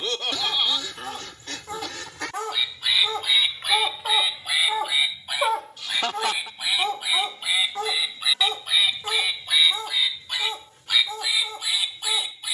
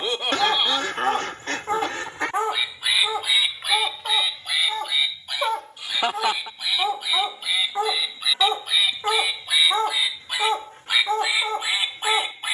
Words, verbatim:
(no speech)